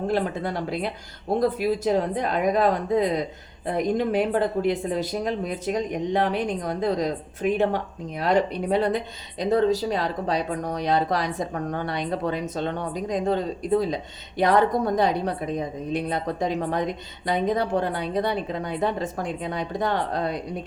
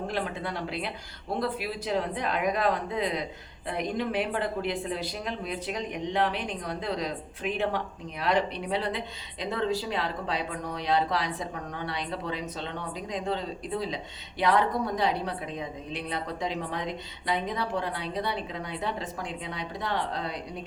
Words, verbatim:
உங்களை மட்டும்தான் நம்புறீங்க. உங்கள் ஃப்யூச்சரை வந்து அழகாக வந்து இன்னும் மேம்படக்கூடிய சில விஷயங்கள், முயற்சிகள் எல்லாமே நீங்கள் வந்து ஒரு ஃப்ரீடமாக நீங்கள் யார் இனிமேல் வந்து எந்த ஒரு விஷயம் யாருக்கும் பயப்படணும், யாருக்கும் ஆன்சர் பண்ணணும், நான் எங்கே போகிறேன்னு சொல்லணும் அப்படிங்கிற எந்த ஒரு இதுவும் இல்லை. யாருக்கும் வந்து அடிமை கிடையாது இல்லைங்களா? கொத்தடிமை மாதிரி நான் இங்கே தான் போகிறேன், நான் இங்கே தான் நிற்கிறேன், நான் இதான் ட்ரெஸ் பண்ணியிருக்கேன், நான் இப்படி தான்